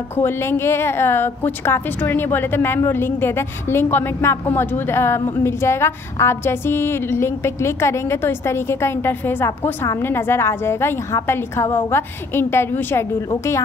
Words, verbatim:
खोल लेंगे। आ, कुछ काफ़ी स्टूडेंट ये बोले थे मैम वो लिंक दे दें, लिंक कमेंट में आपको मौजूद आ, मिल जाएगा। आप जैसी लिंक पे क्लिक करेंगे तो इस तरीके का इंटरफेस आपको सामने नज़र आ जाएगा। यहाँ पर लिखा हुआ होगा इंटरव्यू शेड्यूल। ओके,